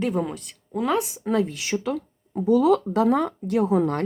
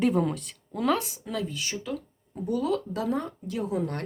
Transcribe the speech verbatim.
Дивимось, у нас навіщо-то було дана діагональ